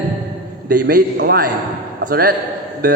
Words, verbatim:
they made a line. After that, the